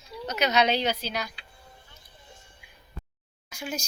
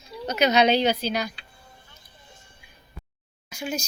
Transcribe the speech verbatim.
ওকে ভালোই বাসি না আসলে।